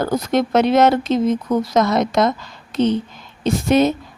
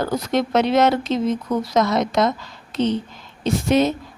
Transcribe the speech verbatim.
और उसके परिवार की भी खूब सहायता की। इससे